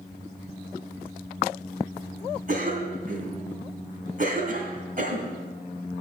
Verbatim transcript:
(no speech)